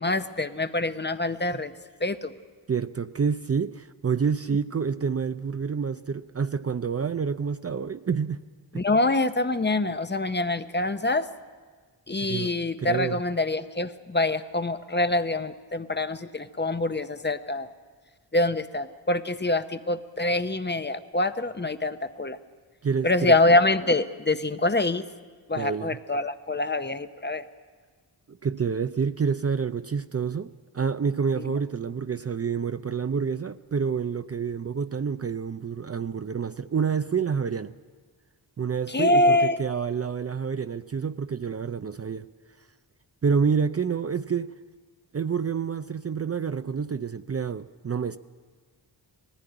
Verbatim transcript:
Máster, me parece una falta de respeto. Cierto que sí. Oye, sí, co- el tema del Burger Master, ¿hasta cuándo va? ¿No era como hasta hoy? No es hasta mañana, o sea, mañana alcanzas Yo y te creo. recomendaría que vayas como relativamente temprano si tienes como hamburguesa cerca de donde estás, porque si vas tipo tres y media, cuatro, no hay tanta cola. ¿Quieres, Pero si vas quieres? obviamente de cinco a seis, vas a Obvio. coger todas las colas habidas y por haber. ¿Qué te iba a decir? ¿Quieres saber algo chistoso? Ah, mi comida favorita es la hamburguesa. Vivo y muero por la hamburguesa, pero en lo que vivo en Bogotá nunca he ido a un, bur- a un Burger Master. Una vez fui en la Javeriana. Una vez fui y porque ¿Qué? quedaba al lado de la Javeriana el chuzo, porque yo la verdad no sabía. Pero mira que no, es que el Burger Master siempre me agarra cuando estoy desempleado. No me